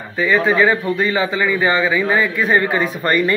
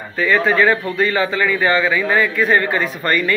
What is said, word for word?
ਤੇ ਇੱਥੇ ਜਿਹੜੇ ਫੌਜੀ ਲੱਤ ਲੈਣੀ ਦੇ ਆ ਕੇ ਰਹਿੰਦੇ ਨੇ ਕਿਸੇ ਵੀ ਕਦੀ ਸਫਾਈ ਨਹੀਂ